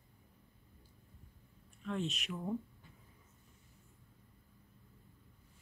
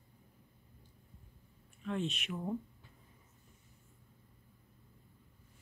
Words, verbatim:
А еще?